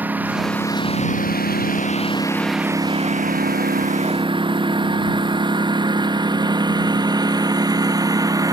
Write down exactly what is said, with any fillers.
(no speech)